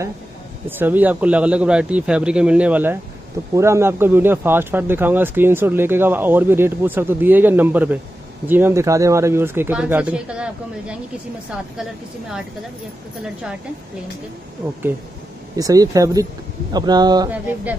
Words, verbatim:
सभी आपको अलग अलग वैरायटी फैब्रिक में मिलने वाला है। तो पूरा मैं आपको वीडियो फास्ट फास्ट दिखाऊंगा, स्क्रीनशॉट लेके का और भी रेट पूछ सकते हो दिए गए नंबर पे। जी मैम दिखा दें हमारे व्यूअर्स के प्रकार के कलर आपको मिल जाएंगे, किसी में सात कलर, किसी में आठ कलर, ये कलर चार्ट है प्लेन के। ओके, ये सभी फैब्रिक अपना